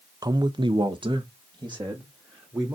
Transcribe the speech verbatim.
"Come with me, Walter," he said. "We